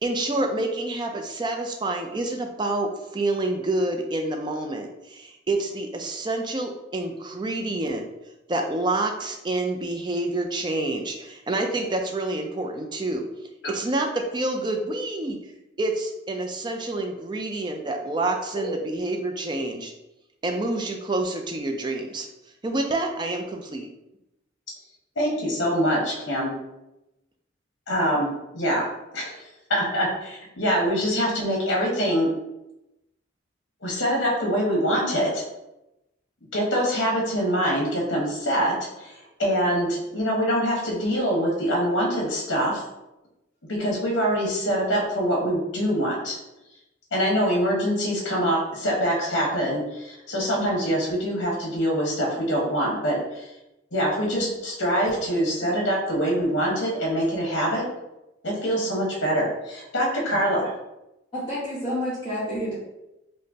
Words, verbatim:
In short, making habits satisfying isn't about feeling good in the moment. It's the essential ingredient that locks in behavior change. And I think that's really important too. It's not the feel good we, it's an essential ingredient that locks in the behavior change and moves you closer to your dreams. And with that, I am complete. Thank you so much, Kim. Um, yeah. Yeah, we just have to make everything, we'll set it up the way we want it, get those habits in mind, get them set, and, you know, we don't have to deal with the unwanted stuff because we've already set it up for what we do want. And I know emergencies come up, setbacks happen, so sometimes, yes, we do have to deal with stuff we don't want, but yeah, if we just strive to set it up the way we want it and make it a habit, it feels so much better. Doctor Carla. Well, thank you so much, Kathy.